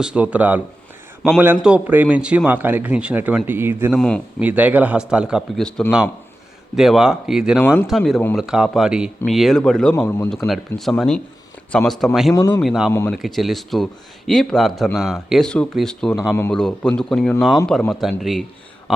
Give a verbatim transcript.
స్తోత్రాలు. మమ్మల్ని ఎంతో ప్రేమించి మాకు అనుగ్రహించినటువంటి ఈ దినము మీ దయగల హస్తాలకు అప్పగిస్తున్నాం. దేవా, ఈ దినమంతా మీరు మమ్మల్ని కాపాడి మీ ఏలుబడిలో మమ్మల్ని ముందుకు నడిపించమని సమస్త మహిమను మీ నామమునికి చెల్లిస్తూ ఈ ప్రార్థన యేసుక్రీస్తు నామములో పొందుకొని ఉన్నాం పరమ తండ్రి.